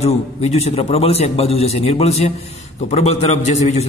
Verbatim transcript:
વિદ્યુત ક્ષેત્ર પ્રબળ છે, એક બાજુ જે છે નિર્બળ છે, તો પ્રબળ તરફ જે છે વિદ્યુત